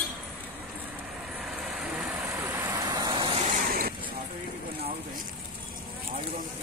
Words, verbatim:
auto కొన్ని ఆగుతాయి ఆగి